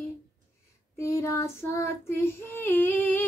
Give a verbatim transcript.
तेरा साथ है